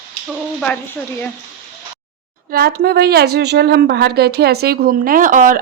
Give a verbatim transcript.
तो बारिश हो रही है। रात में वही एज यूजुअल हम बाहर गए थे ऐसे ही घूमने, और